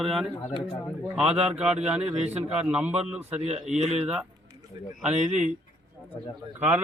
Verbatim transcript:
కానీ ఆధార్ కార్డు కానీ ration card నంబర్లు సరిగా ఇవ్వలేదా అనేది కారణం.